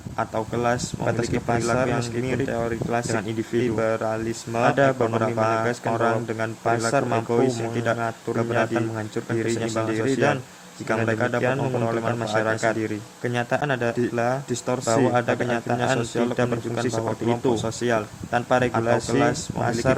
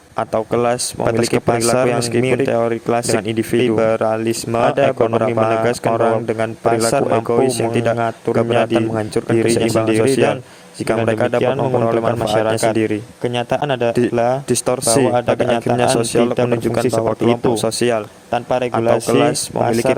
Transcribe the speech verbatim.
atau kelas memiliki perilaku yang meskipun teori klasik dengan individu liberalisme ada ekonomi menegaskan orang dengan perilaku egois yang tidak mengaturnya di menghancurkan keseimbangan sosial jika mereka dapat menguntungkan masyarakat sendiri. Kenyataan adalah distorsi bahwa ada kenyataan sosial tidak menunjukkan seperti itu sosial tanpa regulasi kelas memiliki